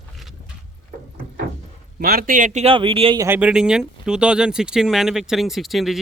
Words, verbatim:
Maruti Ertiga V D I hybrid engine, two thousand sixteen manufacturing, sixteen